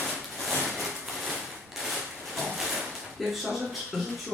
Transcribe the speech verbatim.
O, pierwsza rzecz rzuciła.